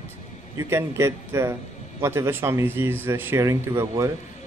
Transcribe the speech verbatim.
you can get uh, whatever Xiaomi is uh, sharing to the world.